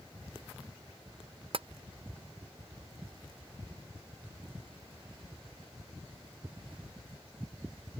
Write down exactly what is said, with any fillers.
(no speech)